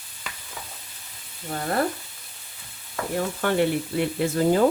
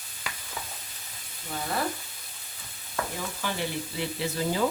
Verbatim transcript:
Voilà. Et on prend les, les, les oignons.